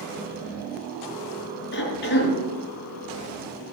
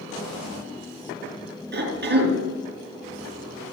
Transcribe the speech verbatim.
(no speech)